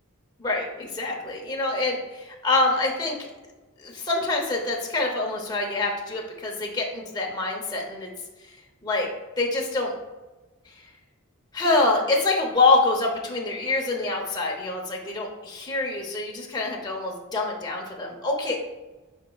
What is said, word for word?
Right, exactly. You know, and um, I think sometimes that that's kind of almost how you have to do it because they get into that mindset and it's like they just don't. It's like a wall goes up between their ears and the outside. You know, it's like they don't hear you, so you just kind of have to almost dumb it down for them. Okay,